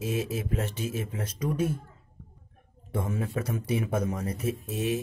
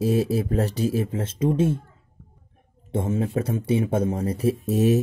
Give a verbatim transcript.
A A plus D A plus two D. तो हमने प्रथम तीन पद माने थे ए